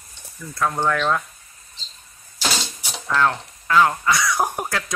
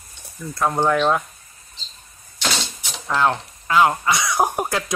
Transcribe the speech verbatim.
ทำอะไรวะอ้าวอ้าวอ้าวกระจก